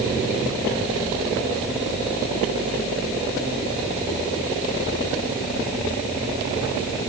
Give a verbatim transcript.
(no speech)